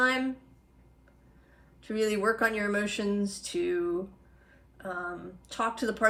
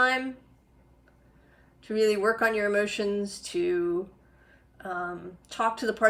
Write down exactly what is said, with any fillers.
time to really work on your emotions, to um, talk to the part